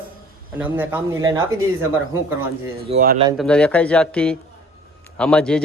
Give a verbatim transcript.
અને અમને કામની લાઈન આપી દીધી છે. અમારે શું કરવાનું છે જો આ લાઈન તમને દેખાય છે આખી. આમાં જે